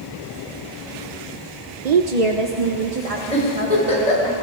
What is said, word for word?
Each year, this team reaches out to each other.